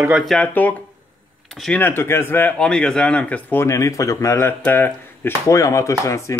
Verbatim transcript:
forgatjátok, és innentől kezdve, amíg ez el nem kezd forni, én itt vagyok mellette, és folyamatosan szinte